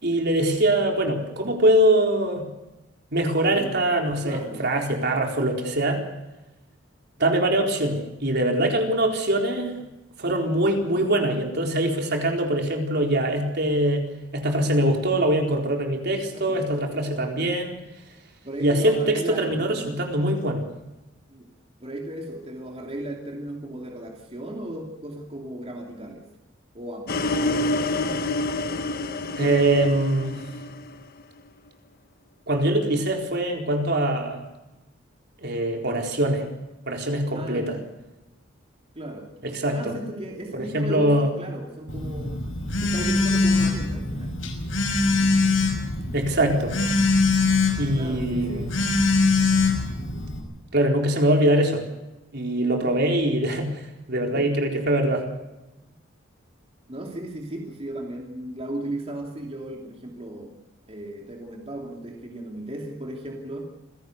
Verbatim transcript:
Y le decía, bueno, ¿cómo puedo mejorar esta, no sé, frase, párrafo, lo que sea? Dame varias opciones. Y de verdad que algunas opciones fueron muy, muy buenas. Y entonces ahí fui sacando, por ejemplo, ya este, esta frase me gustó, la voy a incorporar en mi texto, esta otra frase también. Por Y ahí así el texto bajaría, terminó resultando muy bueno. por ahí te, eso, te los arregla en términos como de redacción o cosas como gramaticales, o ambos. Em, Cuando yo lo utilicé fue en cuanto a eh, oraciones, oraciones Ah, completas. ya, claro. Ah, Exacto. siento que ese Por tipo de usos, ejemplo, claro, son como, se está utilizando como herramienta al final. exacto. Claro, sí, Y sí. claro, nunca se me va a olvidar eso. Y lo probé y de verdad que creo que fue verdad. No, sí, sí, sí, pues sí, yo también la he utilizado así. Yo, por ejemplo, eh, te he comentado cuando estoy escribiendo mi tesis, por ejemplo.